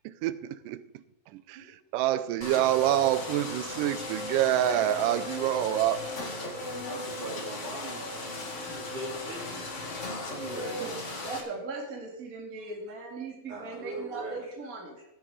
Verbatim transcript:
I said, y'all all pushing sixty. God, I'll be wrong. I... That's a blessing to see them years, man. These people ain't making up their twenties.